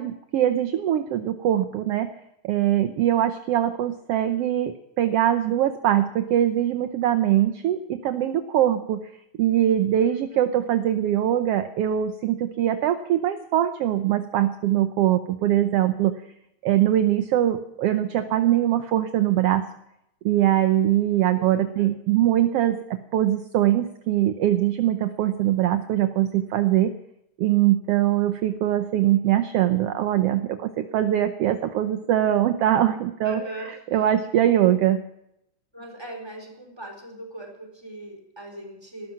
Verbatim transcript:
que exige muito do corpo, né? É, e eu acho que ela consegue pegar as duas partes, porque exige muito da mente e também do corpo. E desde que eu tô fazendo yoga, eu sinto que até eu fiquei mais forte em algumas partes do meu corpo. Por exemplo, é, no início eu, eu não tinha quase nenhuma força no braço. E aí agora tem muitas posições que exige muita força no braço que eu já consigo fazer. Então eu fico assim, me achando, olha, eu consigo fazer aqui essa posição e tal. Então Aham. eu acho que é yoga. Nossa, é, mexe com partes do corpo que a gente